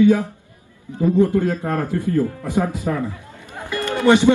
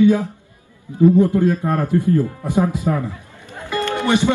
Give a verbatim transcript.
Ndugu Otorie Kara Tifio, asante sana.